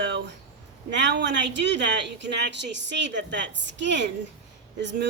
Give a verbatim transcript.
So now when I do that, you can actually see that that skin is moving.